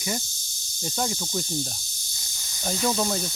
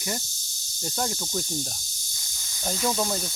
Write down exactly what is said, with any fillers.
이렇게 싹이 돋고 있습니다. 아, 이 정도면 이제